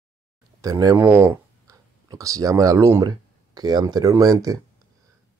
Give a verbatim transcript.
Tenemos lo que se llama la lumbre, que anteriormente